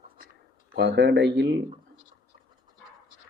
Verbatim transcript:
பகடையில்